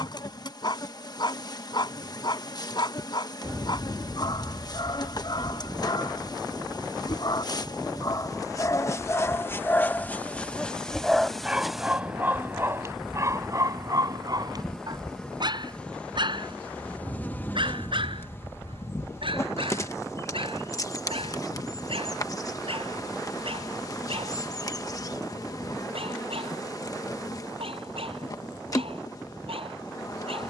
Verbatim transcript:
(no speech)